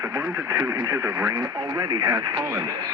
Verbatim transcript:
One to two inches of rain already has fallen.